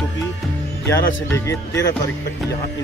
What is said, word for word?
क्योंकि ग्यारह से लेके तेरह तारीख तक यहाँ